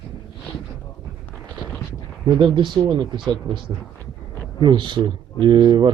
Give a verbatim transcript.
Надо в ДСО написать просто. Ну, что, и